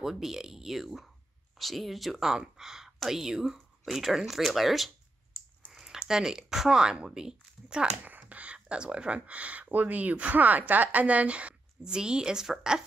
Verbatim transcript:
would be a U. So you do um a U, but you turn in three layers. Then a prime would be like that. That's why prime would be U prime like that. And then Z is for F.